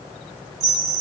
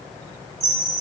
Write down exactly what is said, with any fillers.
(no speech)